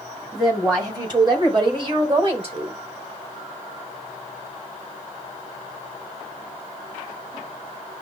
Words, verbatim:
Then why have you told everybody that you were going to?